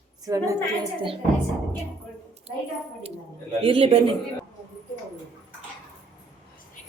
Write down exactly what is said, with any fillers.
ಇರ್ಲಿ ಬನ್ನಿ.